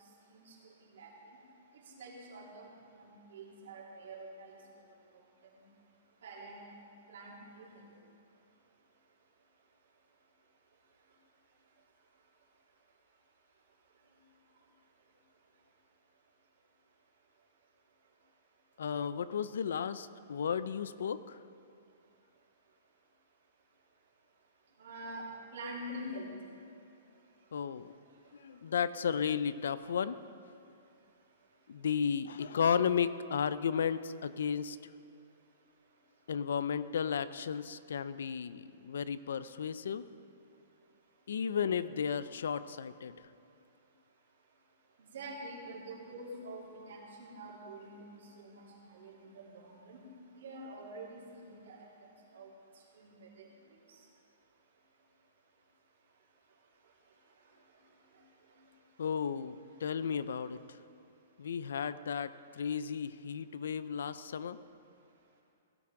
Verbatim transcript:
schemes to the Latin. It's like short-term gains are prioritized over long-term plan plan to help. Uh, what was the last word you spoke? Uh, planetary health. Oh, that's a really tough one. The economic arguments against environmental actions can be very persuasive, even if they are short sighted. Exactly, but the cost of inaction are going to be so much higher in the long run. We are already seeing the effects of extreme weather events. Oh, tell me about it. We had that crazy heat wave last summer.